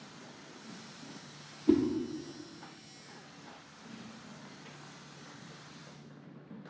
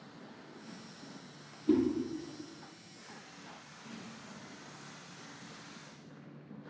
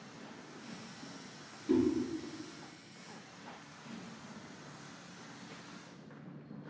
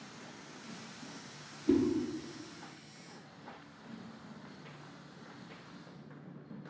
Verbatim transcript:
(no speech)